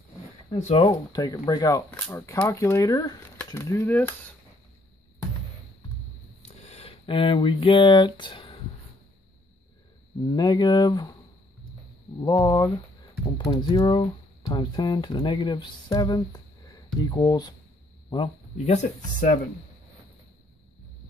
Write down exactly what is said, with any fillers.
And so take it, break out our calculator to do this. And we get negative log one point zero times ten to the negative seventh equals, well, you guess it, seven.